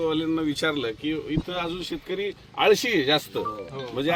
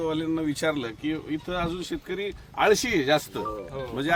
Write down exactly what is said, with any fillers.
वाल्यांना विचारलं की इथं अजून शेतकरी आळशी आहे जास्त, म्हणजे